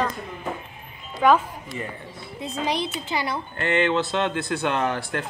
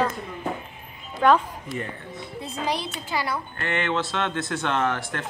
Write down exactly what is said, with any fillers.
Ralph? Yeah. This is my YouTube channel. Hey, what's up? This is uh, Steph.